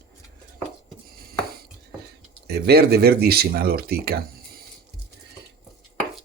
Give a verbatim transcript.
È verde, verdissima l'ortica.